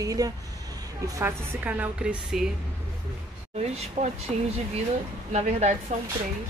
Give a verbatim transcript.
compartilha e faça esse canal crescer. Dois potinhos de vidro, na verdade são três.